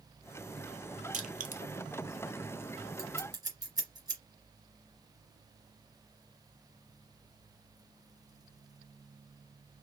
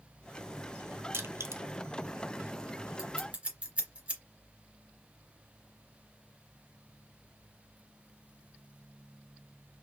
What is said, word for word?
(no speech)